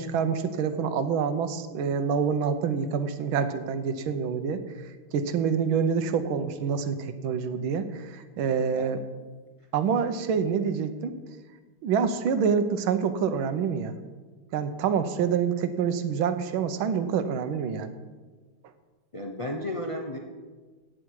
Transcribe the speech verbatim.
çıkarmıştı. Telefonu alır almaz e, lavabonun altında bir yıkamıştım gerçekten geçirmiyor mu diye. Geçirmediğini görünce de şok olmuştum. Nasıl bir teknoloji bu diye. E, ama şey ne diyecektim? Ya suya dayanıklılık sence o kadar önemli mi ya? Yani tamam suya dayanıklılık teknolojisi güzel bir şey ama sence bu kadar önemli mi yani? Yani bence önemli.